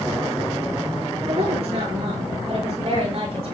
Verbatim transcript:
The village is not long, but it is very like its